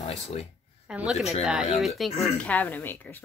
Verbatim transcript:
nicely. And looking at that, you would it. think we're cabinet makers.